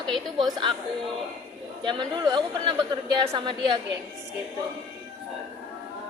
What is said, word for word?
Oke, itu bos aku. Zaman dulu aku pernah bekerja sama dia, gengs, gitu.